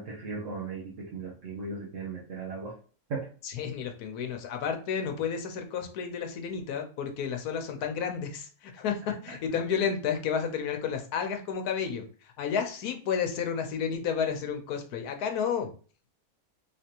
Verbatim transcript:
Te frío como me dijiste que ni los pingüinos se quieren meter al agua. Sí, ni los pingüinos. Aparte, no puedes hacer cosplay de la sirenita porque las olas son tan grandes y tan violentas que vas a terminar con las algas como cabello. Allá sí puedes ser una sirenita para hacer un cosplay. Acá no.